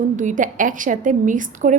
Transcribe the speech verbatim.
দুইটা একসাথে মিক্সড করে